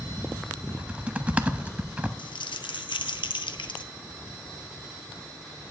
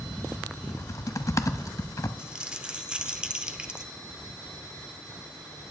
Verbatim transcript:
(no speech)